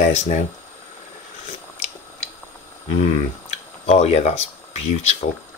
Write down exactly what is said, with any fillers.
There's now. Mmm. Oh yeah, that's beautiful.